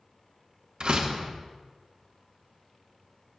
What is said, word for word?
(no speech)